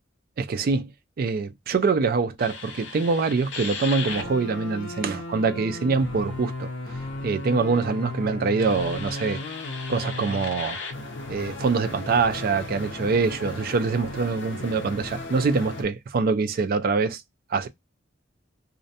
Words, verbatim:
Es que sí, eh, yo creo que les va a gustar porque tengo varios que lo toman como hobby también al diseño, onda que diseñan por gusto. Eh, tengo algunos alumnos que me han traído, no sé, cosas como eh, fondos de pantalla que han hecho ellos. Yo les he mostrado algún fondo de pantalla. No sé si te mostré el fondo que hice la otra vez. Hace,